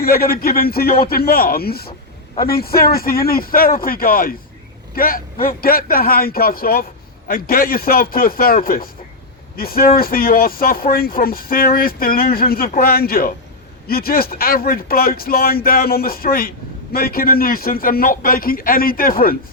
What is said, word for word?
They're going to give in to your demands? I mean, seriously, you need therapy, guys. Get, get the handcuffs off and get yourself to a therapist. You seriously, you are suffering from serious delusions of grandeur. You're just average blokes lying down on the street, making a nuisance and not making any difference.